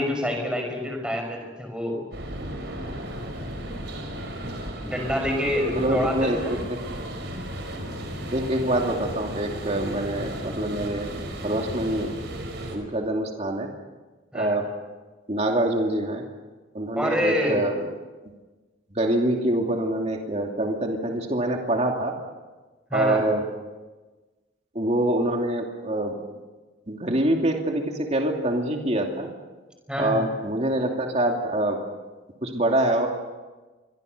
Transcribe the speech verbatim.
जो साइकिल आइकिल के जो टायर रहते थे वो डंडा लेके दौड़ाते थे। एक एक बात बताता हूँ। एक मेरे मतलब मेरे पड़ोस में ही उनका जन्म स्थान है। हाँ। नागार्जुन जी हैं। उन्होंने अरे एक गरीबी के ऊपर उन्होंने एक कविता लिखा जिसको मैंने पढ़ा था। और हाँ वो उन्होंने अ, गरीबी पे एक तरीके से कह लो तंज ही किया था। हाँ और हाँ। मुझे नहीं लगता शायद अ, कुछ बड़ा है।